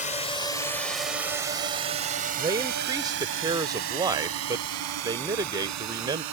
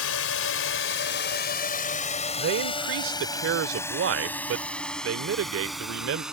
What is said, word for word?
They increase the cares of life, but they mitigate the remem-